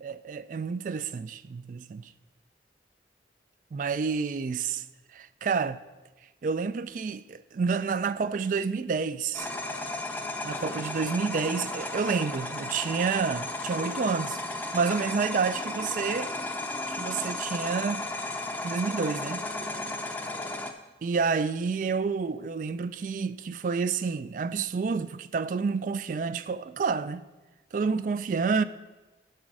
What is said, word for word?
É, é, é muito interessante, muito interessante. Mas, cara, eu lembro que na, na, na Copa de dois mil e dez, na Copa de dois mil e dez, eu lembro, eu tinha, tinha oito anos, mais ou menos a idade que você, que você tinha em dois mil e dois, né? E aí eu, eu lembro que, que foi assim, absurdo, porque tava todo mundo confiante, co- claro, né? Todo mundo confiante.